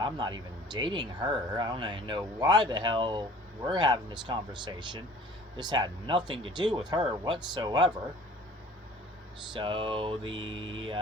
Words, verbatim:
I'm not even dating her. I don't even know why the hell we're having this conversation. This had nothing to do with her whatsoever. So the